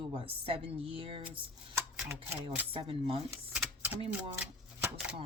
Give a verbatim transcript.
what, seven years, okay, or seven months. Tell me more. What's going